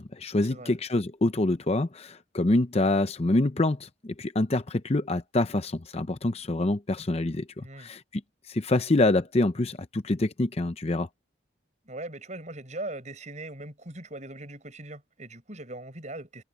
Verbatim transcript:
Bah, C'est choisis vrai. quelque chose autour de toi, comme une tasse ou même une plante, et puis interprète-le à ta façon. C'est important que ce soit vraiment personnalisé, tu vois? Mmh. Puis c'est facile à adapter en plus à toutes les techniques, hein, tu verras. Ouais, beh, tu vois, moi j'ai déjà, heu, dessiné ou même cousu, tu vois, des objets du quotidien et du coup, j'avais envie derrière de tester